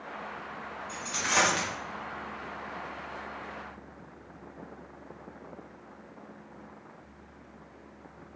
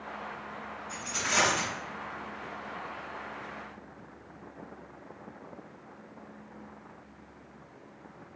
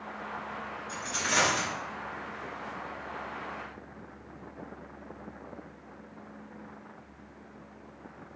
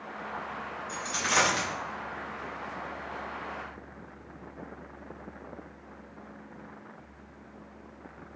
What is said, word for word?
(no speech)